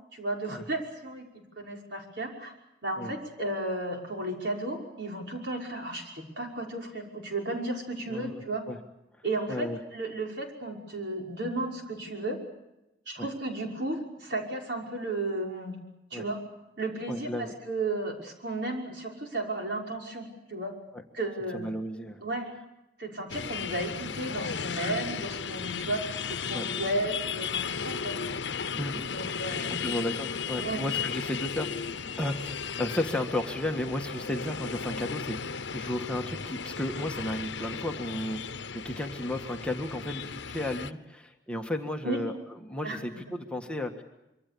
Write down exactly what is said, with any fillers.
Tu vois, de relations et qui te connaissent par cœur, bah, en Mmh. fait, heu, pour les cadeaux, ils vont tout le temps être là: «Ah, je sais pas quoi t'offrir. Tu veux pas me dire ce que tu veux?» Mmh. tu vois? Ouais. Et en Ouais, fait, ouais. le le fait qu'on te demande ce que tu veux, je Ouais. trouve que du coup, ça casse un peu le, mmh, tu Ouais. vois? Le Ouais, plaisir là parce que ce qu'on aime surtout, c'est avoir l'intention, tu vois? Ouais, sentir Que valorisé, ouais. ouais, c'est de sentir qu'on nous a écoutés dans ce qu'on aime, dans ce qu'on tu vois? Ce qu'on Ouais. souhaite, heu, enfin, je sais pas, tu vois? Mmh. Complètement d'accord. Ouais, Ouais. moi, ce que j'essaie de faire, heu heu, ça, c'est un peu hors sujet, mais moi, ce que j'essaie de faire quand je lui offre un cadeau, c'est je lui offrir un truc qui parce que moi, ça m'arrive plein de fois qu'on qu'il y ait quelqu'un qui m'offre un cadeau qu'en fait, fait à lui et en fait, moi, je Oui. moi, j'essaye plutôt de penser, heu